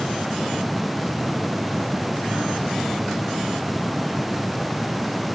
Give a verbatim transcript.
(no speech)